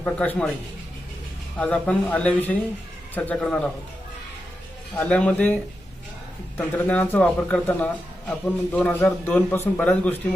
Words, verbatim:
प्रकाश माळी. आज आपण आल्याविषयी चर्चा करणार आहोत. आल्यामध्ये तंत्रज्ञानाचा वापर करताना आपण दोन हजार दोन पासून बऱ्याच गोष्टी